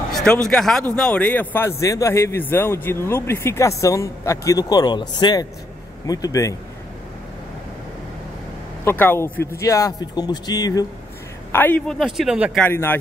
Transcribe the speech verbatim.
Estamos agarrados na orelha fazendo a revisão de lubrificação aqui do Corolla, certo? Muito bem. Trocar o filtro de ar, filtro de combustível. Aí nós tiramos a carenagem